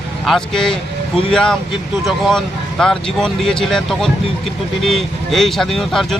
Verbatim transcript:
আজকে ক্ষুদিরাম কিন্তু যখন তার জীবন দিয়েছিলেন তখন কিন্তু তিনি এই স্বাধীনতার জন্য